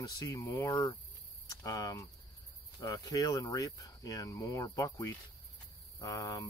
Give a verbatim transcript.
to see more um, uh, kale and rape and more buckwheat um,